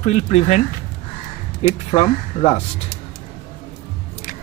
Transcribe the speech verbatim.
will prevent it from rust.